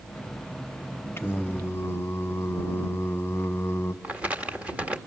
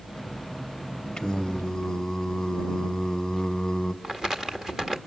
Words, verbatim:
(no speech)